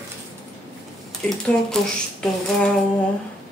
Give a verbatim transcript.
I to kosztowało